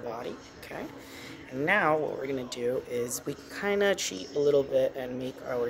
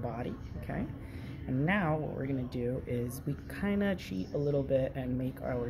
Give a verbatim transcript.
body, okay? And now what we're gonna do is we kind of cheat a little bit and make our